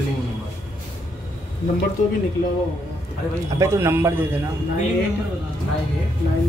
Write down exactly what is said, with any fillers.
Number तो भी निकला हुआ होगा। अरे भाई अबे तू नंबर दे देना। Nine eight nine eight nine